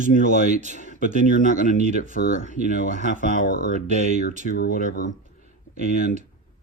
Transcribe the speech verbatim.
using your light, but then you're not going to need it for, you know, a half hour or a day or two or whatever. And